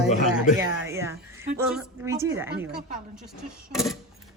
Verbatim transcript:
Yeah, yeah, yeah. Well, just we do that anyway. Up, Alan, just to show.